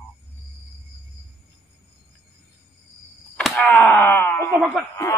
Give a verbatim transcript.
Allah Akbar.